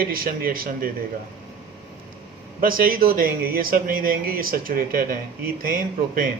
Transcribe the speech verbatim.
Addition reaction दे देगा, बस यही दो देंगे, ये सब नहीं देंगे। ये सैचुरेटेड हैं, ईथेन प्रोपेन।